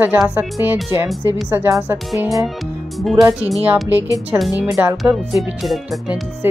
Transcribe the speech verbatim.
सजा सकते हैं, जैम से भी सजा सकते हैं। बूरा चीनी आप लेके छलनी में डालकर उसे भी छिड़क सकते हैं, जिससे